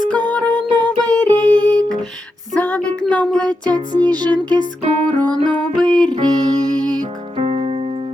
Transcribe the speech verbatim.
Скоро новий рік, за вікном летять сніжинки, скоро новий рік.